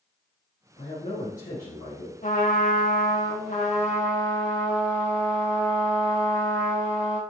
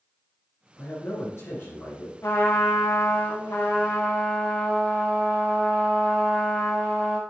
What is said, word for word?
I have no intention, my dear.